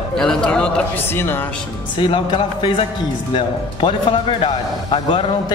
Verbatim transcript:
Ela entrou na outra piscina, acho. Sei lá o que ela fez aqui, Léo. Pode falar a verdade. Agora não tem